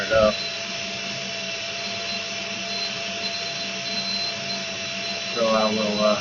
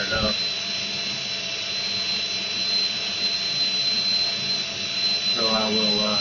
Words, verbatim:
Enough. So I will uh,